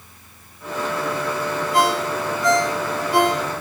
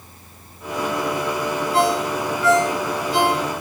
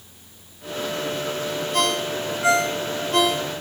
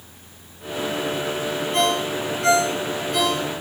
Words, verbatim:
(no speech)